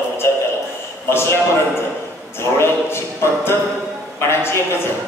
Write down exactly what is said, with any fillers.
विचार केला मसल्यापर्यंत झवळ्याची पद्धत म्हणायची एकच आहे.